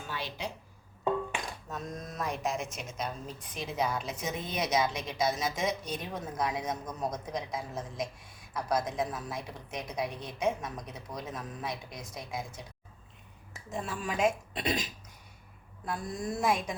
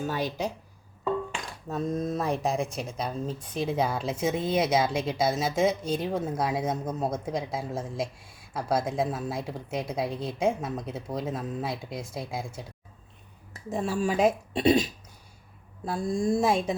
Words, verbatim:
നന്നായിട്ട് നന്നായിട്ട് അരച്ചെടുക്കാം. മിക്സിയുടെ ജാറിൽ, ചെറിയ ജാറിലേക്ക് ഇട്ട് അതിനകത്ത് എരിവൊന്നും കാണരുത്, നമുക്ക് മുഖത്ത് പുരട്ടാനുള്ളതല്ലേ. അപ്പോൾ അതെല്ലാം നന്നായിട്ട് വൃത്തിയായിട്ട് കഴുകിയിട്ട് നമുക്കിതുപോലെ നന്നായിട്ട് പേസ്റ്റായിട്ട് അരച്ചെടുക്കാം. ഇത് നമ്മുടെ നന്നായിട്ട്